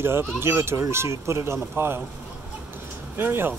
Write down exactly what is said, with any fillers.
up and give it to her, she would put it on the pile. Very healthy.